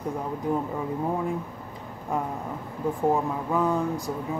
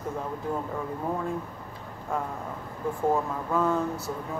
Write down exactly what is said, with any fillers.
because I would do them early morning uh, before my runs or during